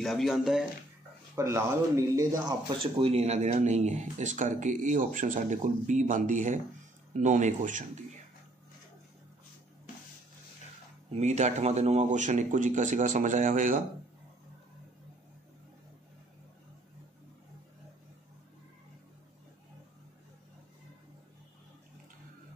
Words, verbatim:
नीला भी आता है, पर लाल और नीले का आपस में कोई लेना देना नहीं है, इस करके ये ऑप्शन साडे कोल बी बनती है नौवें क्वेश्चन की। उम्मीद है अठवां ते नौवां क्वेश्चन इक्को जिहा सीगा, समझ आया होएगा।